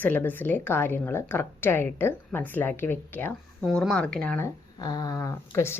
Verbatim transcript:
സിലബസിലെ കാര്യങ്ങൾ കറക്റ്റായിട്ട് മനസ്സിലാക്കി വെക്കുക. നൂറ് മാർക്കിനാണ് ക്വസ്റ്റ്യൻ